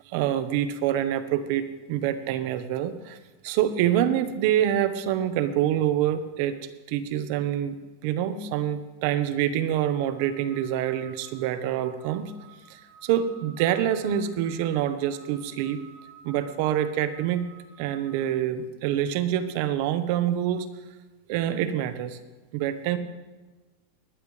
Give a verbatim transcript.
uh, wait for an appropriate bedtime as well. So even if they have some control over it, teaches them, you know, sometimes waiting or moderating desire leads to better outcomes. So that lesson is crucial not just to sleep, but for academic and uh, relationships and long-term goals. Uh, it matters. Bedtime